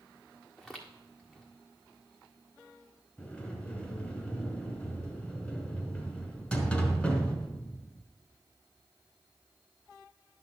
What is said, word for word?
(no speech)